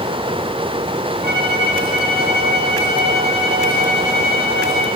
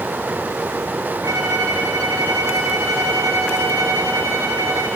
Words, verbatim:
(no speech)